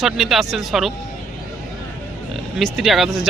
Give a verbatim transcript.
Shot নিতে আসছেন স্বরূপ, মিস্ত্রি আঘাত আছে।